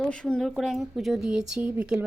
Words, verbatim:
সুন্দর করে আমি পুজো দিয়েছি বিকেল